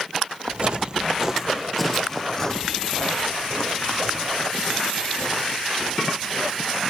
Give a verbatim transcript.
(no speech)